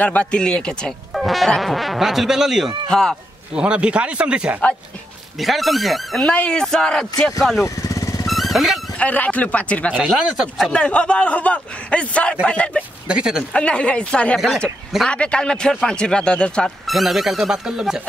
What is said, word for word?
तार बाती लिए के छै राखो पाँच रुपया ल लियो हां तू हमरा भिखारी समझे छै भिखारी समझे नहीं सर चेक कर लो निकल राख लो पाँच रुपया अरे ला ना सब सब हो बा हो बा सर देखि छै नहीं नहीं सर है पाँच आबे काल में फिर पाँच रुपया दे दे सर फिर नबे काल के बात कर लो